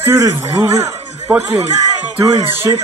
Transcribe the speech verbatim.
Dude is moving, fucking doing shit